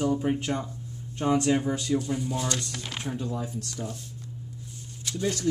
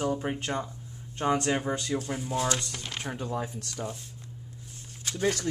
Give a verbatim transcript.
celebrate John, John's anniversary over in Mars, his return to life and stuff. So basically